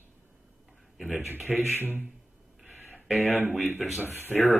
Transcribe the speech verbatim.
in education, and we there's a fear